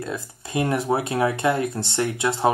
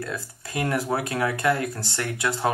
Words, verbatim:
If the pin is working okay, you can see just hold